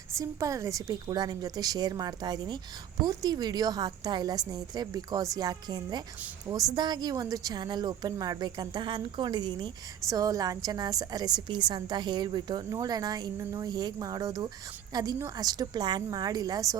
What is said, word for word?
Simple recipe ಕೂಡ ನಿಮ್ಮ ಜೊತೆ ಶೇರ್ ಮಾಡ್ತಾ ಇದ್ದೀನಿ. ಪೂರ್ತಿ ವಿಡಿಯೋ ಹಾಕ್ತಾ ಇಲ್ಲ ಸ್ನೇಹಿತರೆ, ಬಿಕಾಸ್ ಯಾಕೆ ಅಂದರೆ ಹೊಸದಾಗಿ ಒಂದು ಚಾನಲ್ ಓಪನ್ ಮಾಡಬೇಕಂತ ಅಂದ್ಕೊಂಡಿದ್ದೀನಿ. ಸೊ ಲಾಂಛನಾಸ್ ರೆಸಿಪೀಸ್ ಅಂತ ಹೇಳಿಬಿಟ್ಟು ನೋಡೋಣ, ಇನ್ನೂ ಹೇಗೆ ಮಾಡೋದು ಅದಿನ್ನೂ ಅಷ್ಟು ಪ್ಲ್ಯಾನ್ ಮಾಡಿಲ್ಲ. ಸೊ